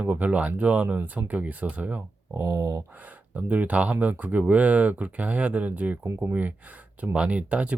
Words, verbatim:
거 별로 안 좋아하는 성격이 있어서요. 어 남들이 다 하면 그게 왜 그렇게 해야 되는지 곰곰이 좀 많이 따지고